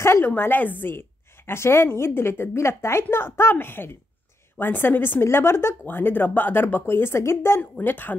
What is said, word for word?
خل ومعلقه زيت عشان يدي للتتبيله بتاعتنا طعم حلو. وهنسمي بسم الله بردك، وهنضرب بقى ضربه كويسه جدا ونطحن